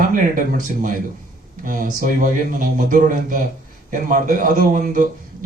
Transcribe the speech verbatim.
Family entertainment cinema ಇದು. So ಇವಾಗೇನು ನಾವು ಮದ್ದೂರೊಡೆ ಅಂತ ಏನ್ ಮಾಡ್ತೇವೆ ಅದು ಒಂದು